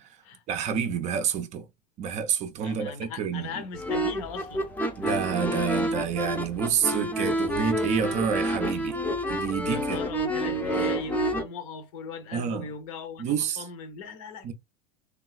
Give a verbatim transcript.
لا حبيبي، بهاء سلطان. بهاء سلطان ده انا انا انا فاكر أنا قاعد ان مستنيها اصلا. ده ده ده يعني بص، كانت اغنيه ايه يا ترى يا حبيبي؟ دي دي كانت. مرة وثلاث وجاي وتقوم اقف والواد قلبه اه بيوجعه وانا بص، مصمم، لا لا لا.